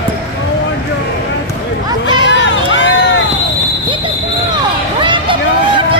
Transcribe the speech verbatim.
Get the ball! Grab the ball!